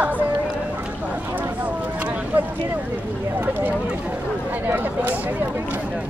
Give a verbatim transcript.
What didn't we do yet? I know.